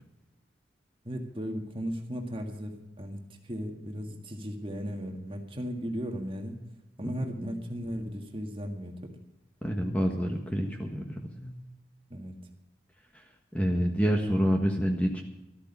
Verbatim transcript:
Evet, böyle bir konuşma tarzı, hani tipi biraz itici, beğenemiyorum. Mertcan'a gülüyorum yani. Ama her Mertcan'ın her videosu izlenmiyor tabii. Aynen, bazıları cringe oluyor biraz ya. Evet. Ee, diğer soru abi, sence